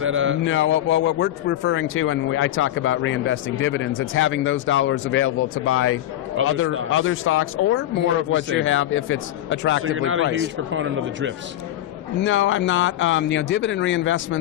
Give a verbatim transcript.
Uh, no, well, what we're referring to when we, I talk about reinvesting dividends, it's having those dollars available to buy other other stocks, other stocks or more, more of what you have if it's attractively priced. So you're not priced. a huge proponent of the drifts? No, I'm not. Um, you know, dividend reinvestment